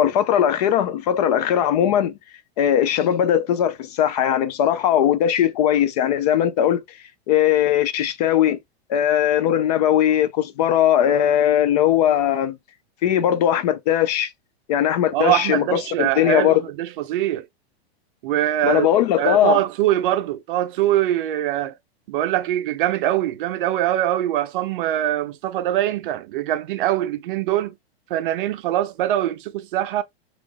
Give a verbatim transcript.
فالفترة الأخيرة الفترة الأخيرة عموما آه، الشباب بدأت تظهر في الساحة يعني بصراحة، وده شيء كويس يعني زي ما أنت قلت. آه، الششتاوي، آه، نور النبوي، كزبرة، آه، اللي هو في برضو أحمد داش. يعني أحمد اه داش احمد داش مكسر الدنيا حلو، برضو. احمد داش فظيع. ما أنا بقول لك وطه أه دسوقي برضو، طه دسوقي آه، بقول لك ايه، جامد قوي جامد قوي قوي قوي. وعصام آه، مصطفى ده باين كان جامدين قوي الاثنين دول، فنانين خلاص بدأوا يمسكوا الساحة.